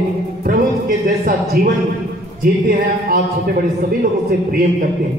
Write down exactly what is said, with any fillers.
प्रभु के जैसा जीवन जीते हैं। आप छोटे बड़े सभी लोगों से प्रेम करते हैं।